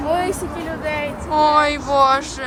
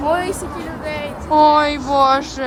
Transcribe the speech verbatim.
Ой, скільки людей. Ой, Боже.